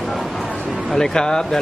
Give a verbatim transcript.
อะไรครับ